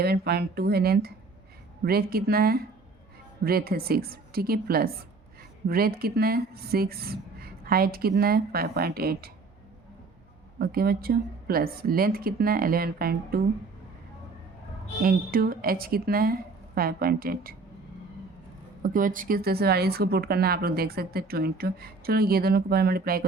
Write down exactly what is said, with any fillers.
Seven point two है length, breath कितना है, ब्रेथ है सिक्स, ठीक है, प्लस ब्रेथ कितना है सिक्स, हाइट कितना है फाइव पॉइंट एट, ओके बच्चों, प्लस लेंथ कितना है eleven point two into H कितना है फाइव पॉइंट एट, ओके बच्चों। किस तरह से वाली इसको पुट करना है आप लोग देख सकते हैं, टू इंटू, चलो ये दोनों को बार मल्टीप्लाई